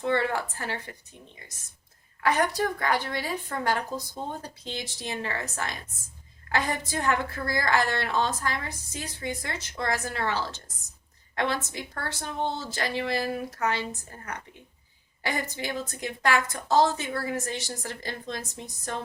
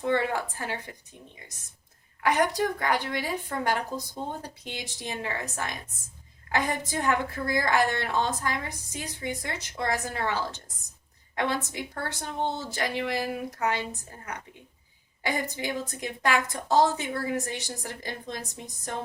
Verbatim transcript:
for about ten or fifteen years. I hope to have graduated from medical school with a P H D in neuroscience. I hope to have a career either in Alzheimer's disease research or as a neurologist. I want to be personable, genuine, kind, and happy. I hope to be able to give back to all of the organizations that have influenced me so